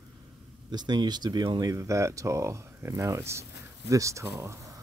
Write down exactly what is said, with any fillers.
This thing used to be only that tall, and now it's this tall.